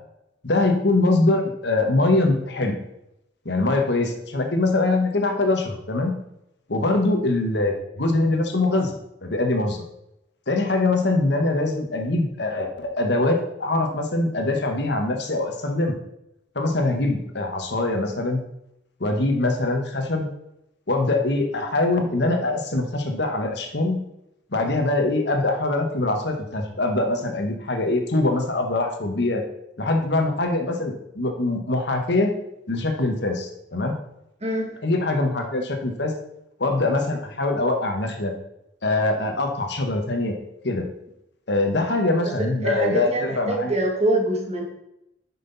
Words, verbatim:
ده هيكون مصدر ميه حلو، يعني ميه كويسه، عشان اكيد مثلا انا كده هحتاج اشرب. تمام. وبرده الجزء اللي نفسه مغذي فبيأدي مصدر. تاني حاجه مثلا ان انا لازم اجيب ادوات اعرف مثلا ادافع بيها عن نفسي او استخدمها. فمثلا هجيب عصايه مثلا، واجيب مثلا خشب، وابدا ايه احاول ان انا اقسم الخشب ده على اشكال. بعديها بقى ايه ابدا احاول اركب العصايه في الخشب، ابدا مثلا اجيب حاجه ايه طوبه مثلا ابدا احفر بيها لحد ما اعمل حاجه مثلا محاكيه لشكل الفاس. تمام. اجيب حاجه محاكيه لشكل الفاس وابدا مثلا احاول اوقع نخله، اقطع شجره ثانيه كده. ده حاجه مثلا. الحاجات دي هتحتاج قوه جسمانيه.